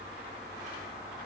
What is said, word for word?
(no speech)